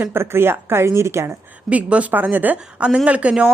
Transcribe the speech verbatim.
പ്രക്രിയ കഴിഞ്ഞിരിക്കുകയാണ്. Big boss പറഞ്ഞത് നിങ്ങൾക്ക്